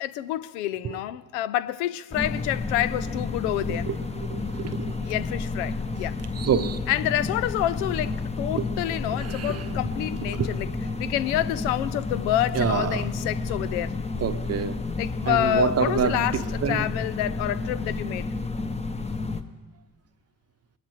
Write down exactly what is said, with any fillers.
It's a good feeling, no? Uh, but the fish fry which I've tried was too good over there. Yet fish fry, yeah. Oh, And the resort is also like totally, no, it's about complete nature. Like we can hear the sounds of the birds and all the yeah. insects over there. Okay. Like, And uh, what what are was the the last uh, different? travel that or a trip that you made?